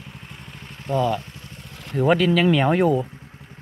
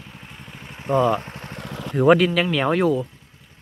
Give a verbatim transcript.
ก็ถือว่าดินยังเหนียวอยู่